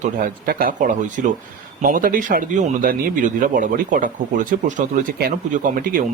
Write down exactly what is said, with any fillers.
সত্তর হাজার টাকা করা হয়েছিল। মমতার এই শারদীয় অনুদান নিয়ে বিরোধীরা বরাবরই কটাক্ষ করেছে। প্রশ্ন তুলেছে, কেন পুজো কমিটিকে